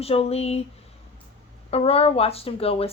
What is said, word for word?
Jolie. Aurora watched him go with